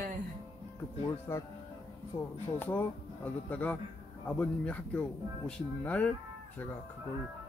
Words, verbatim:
네. 그 볼싹 소, 소서 놔뒀다가 아버님이 학교 오신 날 제가 그걸